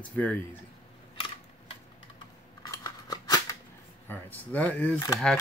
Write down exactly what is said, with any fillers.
It's very easy. Alright, so that is the hatch.